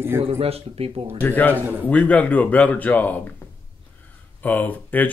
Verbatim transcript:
For the rest of the people. We've got, we've got to do a better job of educating